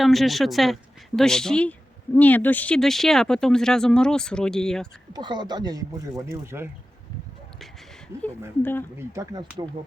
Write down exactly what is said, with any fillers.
Там же що це дощі? Ні, дощі, дощі, а потім зразу мороз вроді як. Похолодання, і може вони вже. Да. Вони і так нас довго